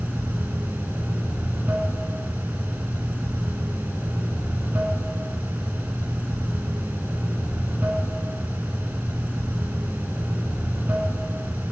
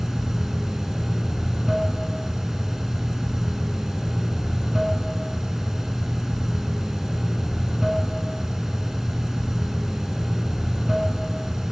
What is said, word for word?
(no speech)